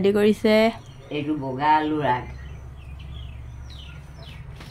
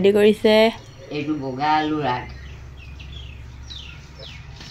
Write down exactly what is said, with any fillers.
ready কৰিছে এইটো বগা আলু ৰাগ